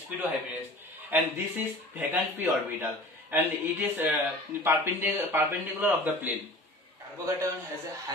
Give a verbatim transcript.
spherical and this is vacant p orbital and it is uh, perpendicular perpendicular of the plane. Carbocation has a